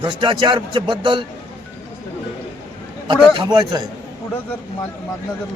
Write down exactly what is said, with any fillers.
भ्रष्टाचार बद्दल आता थांबवायचं आहे. पुढे जर मागण्या जर